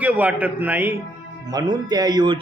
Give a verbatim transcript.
वाटत नाही, म्हणून त्या योजना